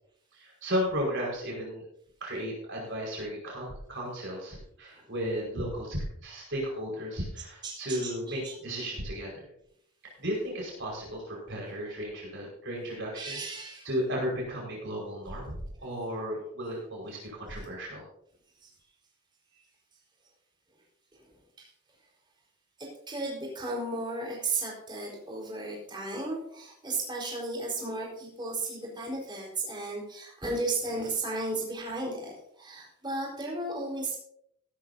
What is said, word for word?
Some programs even create advisory coun- councils with local s- stakeholders to make decisions together. Do you think it's possible for better reintrodu- reintroduction to ever become a global norm, or will it always be controversial? It could become more accepted over time, especially as more people see the benefits and understand the science behind it. But there will always